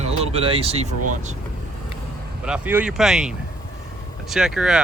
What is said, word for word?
a little bit of A C for once. But I feel your pain. Check her out.